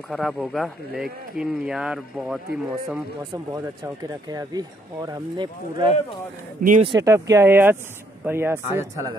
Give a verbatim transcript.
खराब होगा, लेकिन यार बहुत ही मौसम मौसम बहुत अच्छा होके रखे है अभी। और हमने पूरा न्यू सेटअप किया है आज प्रयास से, अच्छा लगा।